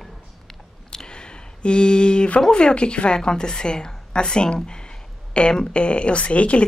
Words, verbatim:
E vamos ver o que, que vai acontecer. Assim, é, é, eu sei que ele